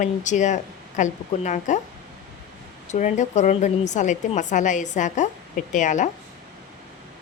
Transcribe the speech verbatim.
మంచిగా కలుపుకున్నాక చూడండి, ఒక రెండు నిమిషాలు అయితే మసాలా వేసాక పెట్టేయాలా.